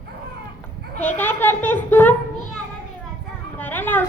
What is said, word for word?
हे काय करतेस तू? मी याला देवाचा अंगारा लावते.